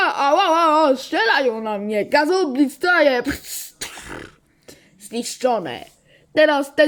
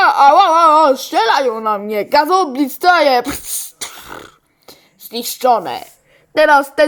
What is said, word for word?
Ała, strzelają na mnie. Gazoblisk to jest zniszczone. Teraz ten